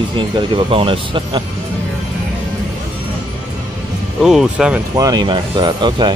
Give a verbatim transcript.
He's got to give a bonus. Ooh, seven twenty max bet. Okay.